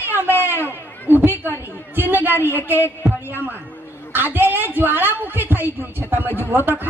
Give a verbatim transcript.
અમે ઊભી કરી ચિનગારી એક એક ફળિયામાં આજે એ જ્વાળામુખી થઈ ગયું છે. તમે જુઓ તો